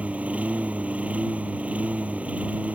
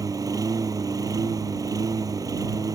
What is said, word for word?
(no speech)